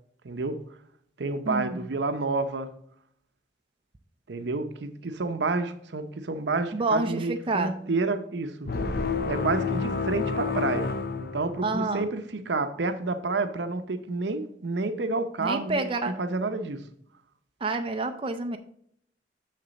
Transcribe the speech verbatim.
entendeu? Tem o bairro do Vila Nova, entendeu? Que, que são bairros que são, que são bairros que Bom de ficar. Fronteira, isso. É quase que de frente para a praia. Então eu procuro uhum. sempre ficar perto da praia para não ter que nem, nem pegar o carro, nem pegar... nem fazer nada disso. Ah, é a melhor coisa mesmo.